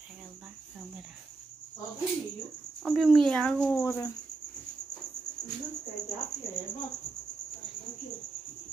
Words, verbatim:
Pega da câmera. Olha o milho. Olha o milho agora. Não tem, já, filha.